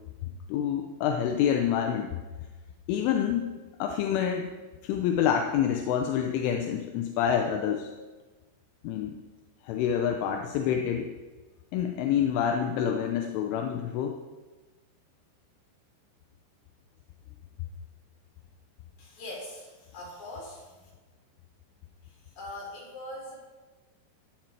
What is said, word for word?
to a healthier environment. Even a few minute, few people acting responsibility can ins- inspire others. I mean, have you ever participated in any environmental awareness programs before? Yes, of course. Uh, it was